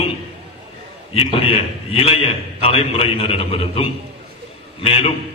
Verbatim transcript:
இன்றைய இளைய தலைமுறையினரிடமிருந்தும் மேலும்